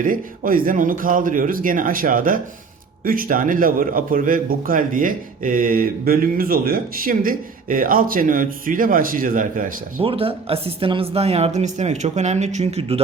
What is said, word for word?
O yüzden onu kaldırıyoruz. Gene aşağıda üç tane lower, upper ve buccal diye e, bölümümüz oluyor. Şimdi e, alt çene ölçüsüyle başlayacağız arkadaşlar. Burada asistanımızdan yardım istemek çok önemli. Çünkü dudak